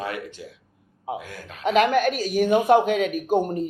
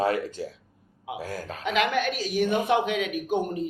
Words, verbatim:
အားရဲ့အကျဲအဲဒါအဲ့ဒါမဲ့အဲ့ဒီအရင်ဆုံးစောက်ခဲ့တဲ့ဒီကုမ္ပဏီ